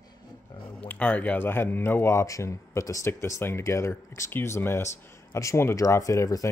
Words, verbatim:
Uh, Alright guys, I had no option but to stick this thing together. Excuse the mess. I just wanted to dry fit everything.